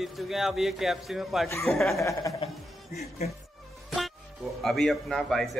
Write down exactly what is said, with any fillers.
जीत चुके हैं, अब ये केएफसी में पार्टी करेंगे। तो अभी अपना बाइसेप